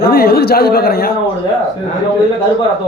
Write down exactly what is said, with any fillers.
எதுக்கு ஜாதி பார்க்குறீங்க?